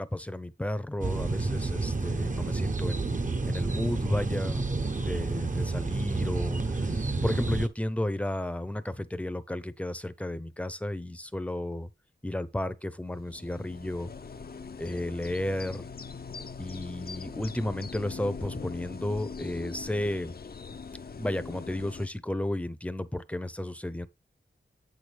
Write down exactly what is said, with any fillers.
a pasear a mi perro, a veces, este, no me siento en, en el mood, vaya, de, de salir o, por ejemplo, yo tiendo a ir a una cafetería local que queda cerca de mi casa y suelo ir al parque, fumarme un cigarrillo, eh, leer y últimamente lo he estado posponiendo. Eh, sé, vaya, como te digo, soy psicólogo y entiendo por qué me está sucediendo